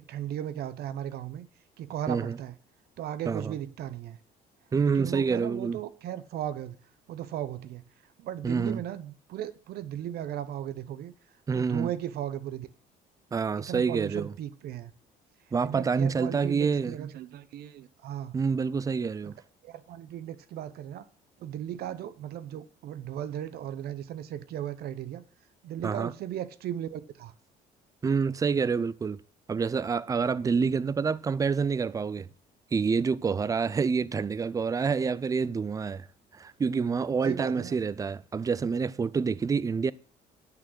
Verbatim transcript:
ठंडियों में क्या होता है हमारे गाँव में कि कोहरा हम्म। पड़ता है, तो आगे हाँ कुछ भी हाँ। दिखता नहीं है। हम्म हम्म, लेकिन वो सही कह रहे हो मतलब वो बिल्कुल। तो खैर फॉग है, वो तो फॉग होती है। बट दिल्ली में हम्म ना, पूरे पूरे दिल्ली में अगर आप आओगे देखोगे तो हम्म। धुएं की फॉग है पूरी दिल्ली। हाँ इतना सही कह रहे पॉल्यूशन हो। पीक पे है। वहाँ इनफैक्ट पता नहीं एयर चलता क्वालिटी कि ये। इंडेक्स की अगर, हाँ, हम्म, बिल्कुल सही कह रहे हो। एयर क्वालिटी इंडेक्स की बात करें ना, तो दिल्ली का जो मतलब जो वर्ल्ड हेल्थ ऑर्गेनाइजेशन ने सेट किया हुआ है क्राइटेरिया, दिल्ली हाँ का हाँ। उससे भी एक्सट्रीम लेवल पे था। हम्म, सही कह रहे हो बिल्कुल। अब जैसे अ- अगर आप दिल्ली के अंदर, पता आप कंपैरिजन नहीं कर पाओगे कि ये जो कोहरा है ये ठंड का कोहरा है या फिर ये धुआं है, क्योंकि वहाँ ऑल वही टाइम बात है ऐसे ना। ही रहता है। अब जैसे मैंने फोटो देखी थी इंडिया